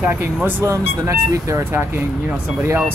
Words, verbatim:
attacking Muslims, the next week they're attacking, you know, somebody else.